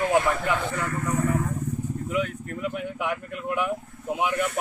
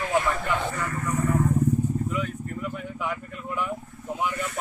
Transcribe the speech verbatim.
మంచి ఆలోచన అనుకుంటాం. ఇందులో ఈ స్కీమ్ల పైన కార్మికులు కూడా సుమారుగా